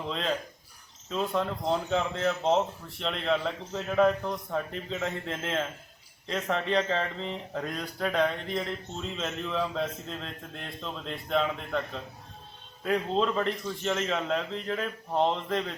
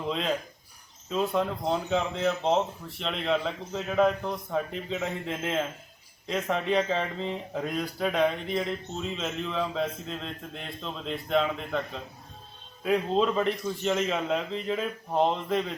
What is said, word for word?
ਹੋਇਆ ਤੇ ਉਹ ਸਾਨੂੰ ਫੋਨ ਕਰਦੇ ਆ। ਬਹੁਤ ਖੁਸ਼ੀ ਵਾਲੀ ਗੱਲ ਹੈ ਕਿਉਂਕਿ ਜਿਹੜਾ ਇੱਥੋਂ ਸਰਟੀਫਿਕੇਟ ਅਸੀਂ ਦਿੰਦੇ ਆ ਇਹ ਸਾਡੀ ਅਕੈਡਮੀ ਰਜਿਸਟਰਡ ਹੈ। ਇਹਦੀ ਜਿਹੜੀ ਪੂਰੀ ਵੈਲਿਊ ਹੈ ਅੰਬੈਸੀ ਦੇ ਵਿੱਚ ਦੇਸ਼ ਤੋਂ ਵਿਦੇਸ਼ ਜਾਣ ਦੇ ਤੱਕ। ਤੇ ਹੋਰ ਬੜੀ ਖੁਸ਼ੀ ਵਾਲੀ ਗੱਲ ਹੈ ਵੀ ਜਿਹੜੇ ਫੌਜ ਦੇ ਵਿੱਚ